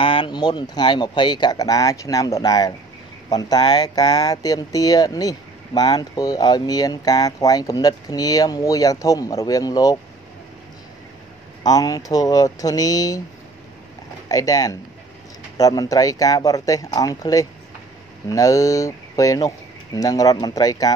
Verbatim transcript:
an môn ngày mà phây cả cả đá cho nam độ đài còn tay cá tiêm tia ní ban thôi ở miền cá khoai cầm đất kia mua giang thum ở viên lộc ông thô Tony Aidan rọt mình trai cá bờ tây ông khle nơi về nô nâng rọt mình trai cá